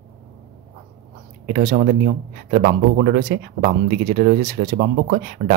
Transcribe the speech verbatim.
এটা হচ্ছে আমাদের নিয়ম। তাহলে বামবাহু কোনটা রয়েছে, বাম দিকে যেটা রয়েছে সেটা হচ্ছে বামপক্ষ, ডান